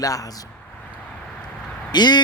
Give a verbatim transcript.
lazo.